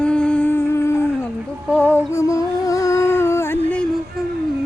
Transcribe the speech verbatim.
வந்து போகுமோ